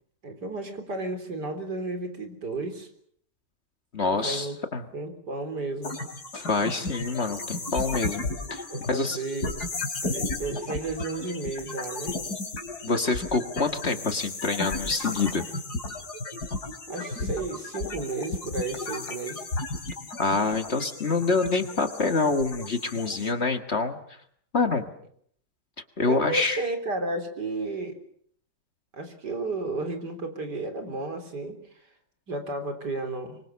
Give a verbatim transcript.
Então, eu acho que eu parei no final de dois mil e vinte e dois. Faz um Nossa, tempão mesmo. faz sim, mano, um tempão mesmo. Vou Mas você, fazer. Foi foi dois anos e meio já, né? você ficou quanto tempo assim treinando em seguida? Acho que seis, cinco meses, por aí, seis meses. Ah, então não deu nem pra pegar um ritmozinho, né? Então, mano, eu Eu acho. gostei, cara. Acho que. Acho que o, o ritmo que eu peguei era bom, assim. Já tava criando.